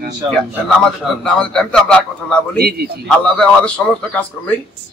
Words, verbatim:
আমাদের আমাদের টাইম তো আমরা আর কথা না বলি। আল্লাহ আমাদের সমস্ত কাজকর্মে